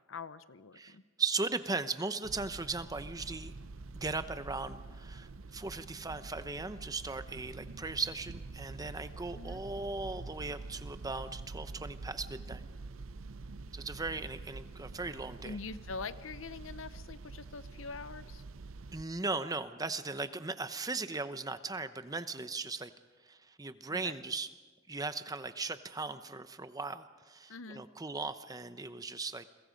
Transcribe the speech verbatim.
hours were you working? So it depends. Most of the times, for example, I usually get up at around four fifty-five, five a m to start a like prayer session, and then I go all the way up to about twelve twenty past midnight. So it's a very an, an, a very long day. Do you feel like you're getting enough sleep with just those few hours? No, no, that's the thing. Like me- uh, physically, I was not tired, but mentally, it's just like your brain just you have to kind of like shut down for for a while, you know, Mm-hmm. cool off, and it was just like